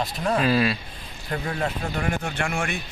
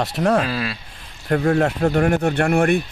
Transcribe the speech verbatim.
last না ফেব্রুয়ারি লাস্টটা ধরে নে তোর জানুয়ারি